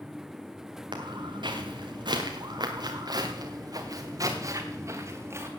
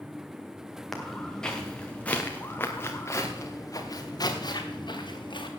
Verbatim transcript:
(no speech)